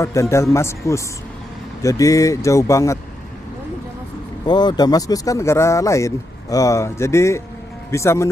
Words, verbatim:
dan Damaskus. Jadi jauh banget. Oh, Damaskus kan negara lain. Oh, jadi bisa men